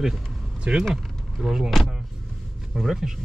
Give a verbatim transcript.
Серьезно? Ты ложил на сами. Вы брякнешь?